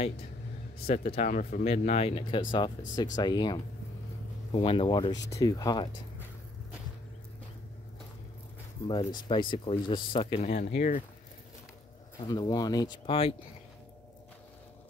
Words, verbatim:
Set the timer for midnight and it cuts off at six A M for when the water's too hot. But it's basically just sucking in here on the one inch pipe.